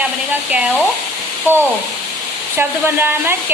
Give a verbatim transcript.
क्या बनेगा, कैओ को। शब्द बन रहा है मैं